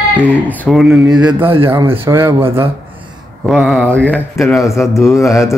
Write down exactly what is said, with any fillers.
कि सोने नहीं देता, जहाँ मैं सोया हुआ था वहाँ आ गया। तेरा सा दूर है तो